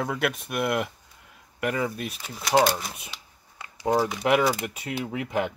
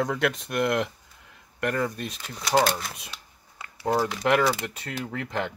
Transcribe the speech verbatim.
Whoever gets the better of these two cards, or the better of the two repack